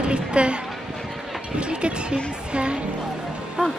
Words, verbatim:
Lite, ett litet hus här. Oh.